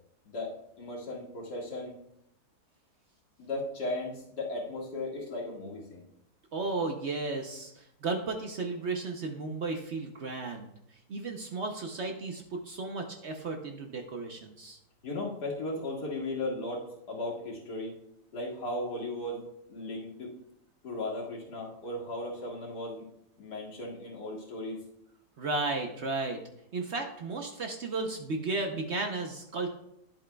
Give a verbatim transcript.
The immersion, procession, the chants, the atmosphere, it's like a movie scene. Oh, yes. Ganpati celebrations in Mumbai feel grand. Even small societies put so much effort into decorations. You know, festivals also reveal a lot about history, like how Holi was linked to, to Radha Krishna or how Raksha Bandhan was mentioned in old stories. Right, right. In fact, most festivals began, began as cult.